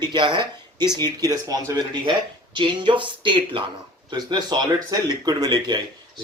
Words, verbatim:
क्या है, इस हीट की रिस्पॉन्सिबिलिटी है चेंज ऑफ स्टेट लाना। तो इसने सॉलिड से लिक्विड में लेके आई।